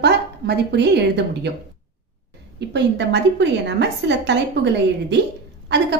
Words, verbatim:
மதிப்புரையை எழுத முடியும். இப்போ இந்த மதிப்புரையை நாம சில தலைப்புகளை எழுதி அதுக்கு